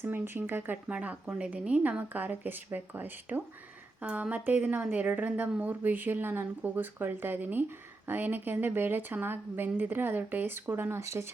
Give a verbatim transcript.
ಹಸಿಮೆಣ್ಸಿನ್ಕಾಯಿ ಕಟ್ ಮಾಡಿ ಹಾಕ್ಕೊಂಡಿದ್ದೀನಿ. ನಮಗೆ ಖಾರಕ್ಕೆ ಎಷ್ಟು ಬೇಕೋ ಅಷ್ಟು. ಮತ್ತು ಇದನ್ನು ಒಂದು ಎರಡರಿಂದ ಮೂರು ವಿಷಲ್ನ ನಾನು ಕೂಗಿಸ್ಕೊಳ್ತಾ ಇದ್ದೀನಿ. ಏನಕ್ಕೆ ಅಂದರೆ ಬೇಳೆ ಚೆನ್ನಾಗಿ ಬೆಂದಿದ್ರೆ ಅದರ ಟೇಸ್ಟ್ ಕೂಡ ಅಷ್ಟೇ